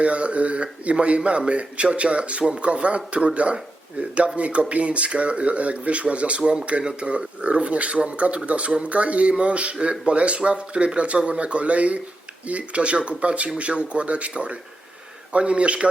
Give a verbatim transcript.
i mojej mamy, ciocia Słomkowa, Truda, dawniej Kopieńska, jak wyszła za Słomkę, no to również Słomka, Truda Słomka, i jej mąż Bolesław, który pracował na kolei i w czasie okupacji musiał układać tory. Oni mieszkali